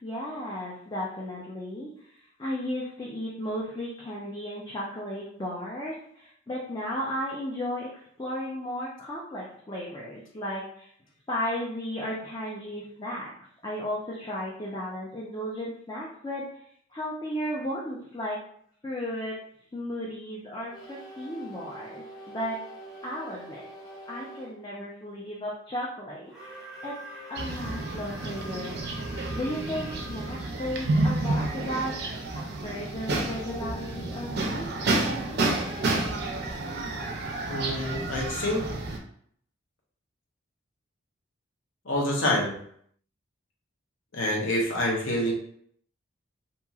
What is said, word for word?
Yes, definitely. I used to eat mostly candy and chocolate bars, but now I enjoy exploring more complex flavors like spicy or tangy snacks. I also try to balance indulgent snacks with healthier ones like fruits, smoothies, or protein bars. But I'll admit, I can never fully give up chocolate. It's a lifelong favorite. Do you think snacks says a lot about a person's personality or mood? Mm, I think all the time. And if I'm feeling